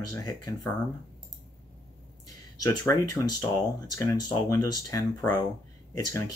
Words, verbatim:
I'm just going to hit confirm. So it's ready to install. It's going to install Windows ten Pro. It's going to